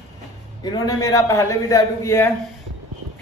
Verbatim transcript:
इन्होंने मेरा पहले भी टैटू किया है।